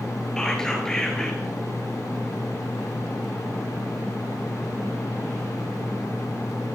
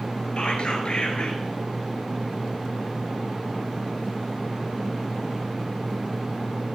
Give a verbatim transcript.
I can't hear me.